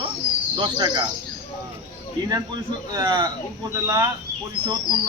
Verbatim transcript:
দশ টাকা। ইউনিয়ন পরিষদ উপজেলা পরিষদ